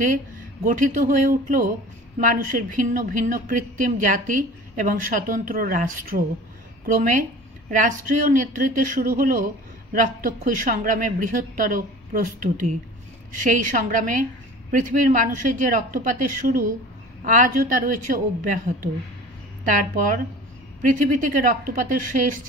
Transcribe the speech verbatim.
গঠিত হয়ে উঠল মানুষের ভিন্ন ভিন্ন কৃত্রিম জাতি এবং স্বতন্ত্র রাষ্ট্র। ক্রমে রাষ্ট্রীয় নেতৃত্বে শুরু হলো রক্তক্ষয়ী সংগ্রামের বৃহত্তর প্রস্তুতি। সেই সংগ্রামে পৃথিবীর মানুষের যে রক্তপাতের শুরু, আজও তা রয়েছে অব্যাহত। তারপর পৃথিবী থেকে রক্তপাতের শেষ